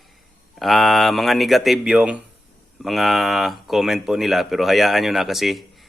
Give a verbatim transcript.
uh, mga negative yung mga comment po nila, pero hayaan nyo na kasi